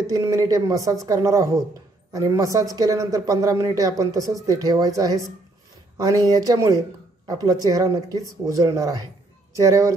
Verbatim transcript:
तीन मिनिटे मसाज करणार आहोत आणि मसाज केल्यानंतर पंधरा मिनिटे आपण तसंच ते ठेवायचं आहे आणि याच्यामुळे आपला चेहरा नक्कीच उजळणार आहे. चेहऱ्यावर